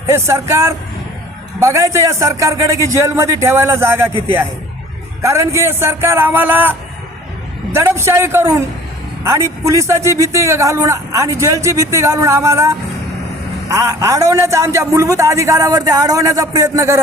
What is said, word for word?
हे सरकार बघायचं या सरकारकडे की जेलमध्ये ठेवायला जागा किती आहे, कारण की हे सरकार आम्हाला दडपशाही करून आणि पोलिसाची भीती घालून आणि जेलची भीती घालून आम्हाला अडवण्याचा, आमच्या मूलभूत अधिकारावरती अडवण्याचा प्रयत्न करत